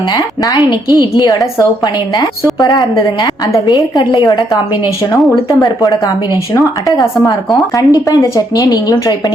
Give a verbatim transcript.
நான் இன்னைக்கு இட்லியோட சர்வ் பண்ணியிருந்தேன். சூப்பரா இருந்ததுங்க. அந்த வேர்க்கடலையோட காம்பினேஷனும் உளுத்தம்பருப்போட காம்பினேஷனும் அட்டகாசமா இருக்கும். கண்டிப்பா இந்த சட்னியை நீங்களும் ட்ரை பண்ணி